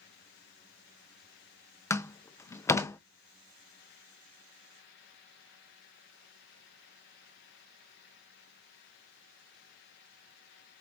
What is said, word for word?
(no speech)